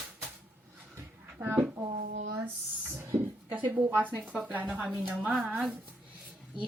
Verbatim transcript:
Tapos, kasi bukas nagpaplano kami na mag